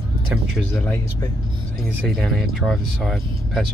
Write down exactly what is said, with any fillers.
Temperature is the latest bit. So you can see down here, driver's side, passenger